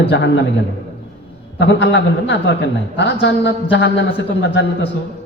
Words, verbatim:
জাহান্নামে গেলে, তখন আল্লাহ বলবেন না দরকার নাই, তারা জান্নাত জাহান্নাম আছে, তোমরা জান্নাত আছো।